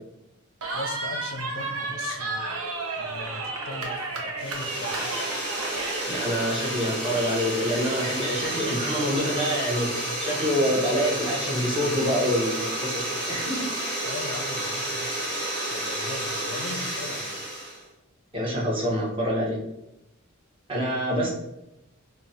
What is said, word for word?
بس اكشن وضرب بص انا شكلي هتفرج عليه لان انا بحب شكل محمد ممدوح ده يعني شكله بلاقي في الاكشن بيصوته بقى والقصص. يا باشا خلصان هتفرج عليه انا بس